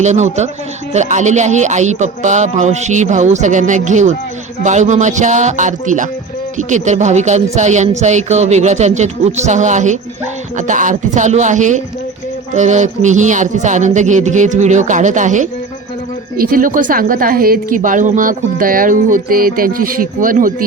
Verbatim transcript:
नव्हतं तर आलेले आहे आई पप्पा मावशी भाऊ सगळ्यांना घेऊन बाळूमामाच्या आरतीला. ठीक आहे, तर भाविकांचा यांचा एक वेगळा त्यांच्यात उत्साह आहे. आता आरती चालू आहे तर मीही आरतीचा आनंद घेत घेत व्हिडिओ काढत आहे. इथे लोक सांगत आहेत की बाळूमामा खूप दयाळू होते, त्यांची शिकवण होती.